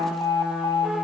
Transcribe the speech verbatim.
(no speech)